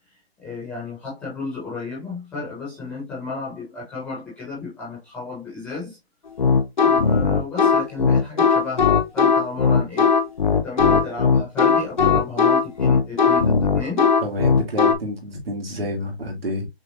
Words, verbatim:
آآ يعني وحتى الرولز قريّبة، فرق بس إن أنت الملعب بيبقى covered كده، بيبقى متحوّط بإزاز وبس، لكن باقي الحاجات شبهها. فأنت عبارة عن إيه، أنت ممكن تلعبها فردي أو تلعبها multi اتنين اتنين ضد اتنين. طب هي بتتلعب اتنين ضد اتنين إزاي بقى، بقد إيه؟